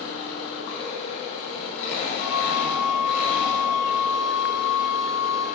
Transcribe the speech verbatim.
(no speech)